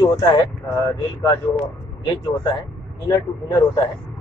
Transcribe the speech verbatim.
जो होता है रेल का जो गेज जो होता है इनर टू इनर होता है।